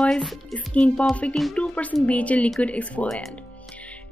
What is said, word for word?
Skin Perfecting two percent B H A Liquid Exfoliant.